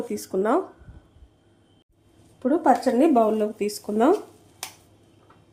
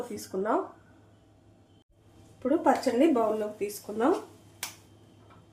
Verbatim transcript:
తీసుకుందాం. ఇప్పుడు పచ్చడిని బౌల్లోకి తీసుకుందాం.